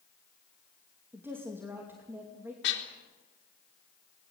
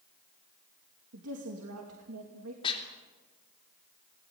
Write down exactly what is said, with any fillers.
Citizens are out to commit rape.